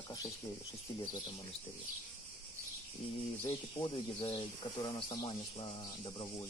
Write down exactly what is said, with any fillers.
шести лет в этом монастыре. И за эти подвиги, за которые она сама несла добровольно,